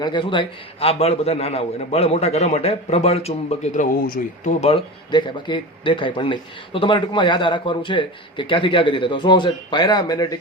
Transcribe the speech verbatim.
કારણ કે શું થાય, આ બળ બધા નાના હોય અને બળ મોટા કરવા માટે પ્રબળ ચુંબકીય દ્રવ હોવું જોઈએ, તો બળ દેખાય, બાકી દેખાય પણ નહીં. તો તમારે ટૂંકમાં યાદ રાખવાનું છે કે ક્યાંથી ક્યાં ગતિ થાય. તો શું આવશે? પેરામેગ્નેટિક